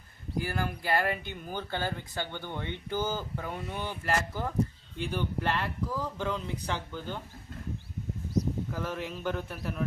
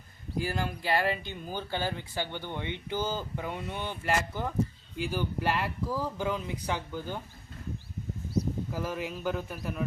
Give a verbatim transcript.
ಇದು ನಮ್ಗೆ ಗ್ಯಾರಂಟಿ ಮೂರು ಕಲರ್ ಮಿಕ್ಸ್ ಆಗ್ಬೋದು, ವೈಟು ಬ್ರೌನು ಬ್ಲ್ಯಾಕು. ಇದು ಬ್ಲ್ಯಾಕು ಬ್ರೌನ್ ಮಿಕ್ಸ್ ಆಗ್ಬೋದು. ಕಲರ್ ಹೆಂಗೆ ಬರುತ್ತೆ ಅಂತ ನೋಡಿ.